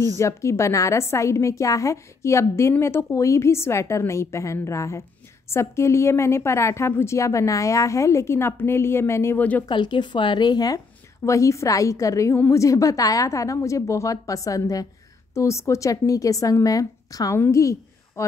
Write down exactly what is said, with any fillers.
जबकि बनारस साइड में क्या है कि अब दिन में तो कोई भी स्वेटर नहीं पहन रहा है। सबके लिए मैंने पराठा भुजिया बनाया है, लेकिन अपने लिए मैंने वो जो कल के फरे हैं वही फ्राई कर रही हूँ। मुझे बताया था ना, मुझे बहुत पसंद है, तो उसको चटनी के संग मैं खाऊंगी। और